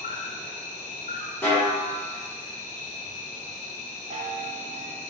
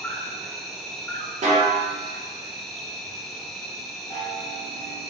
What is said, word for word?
(no speech)